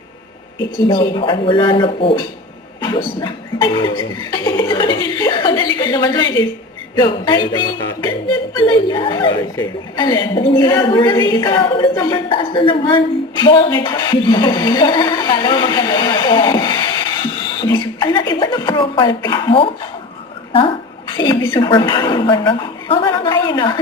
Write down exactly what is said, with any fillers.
Ikichipan, wala na po. Tapos na. Madalikod naman, Joyce. Go. I think, ganyan pala yan. Alin? Grabe kasi ikaw, sobrang taas na naman. Bakit? Kala mo magkalaman. Ala, iba na profile pic mo? Ha? Si Ibby Super, iba na. Oh, parang kayo na.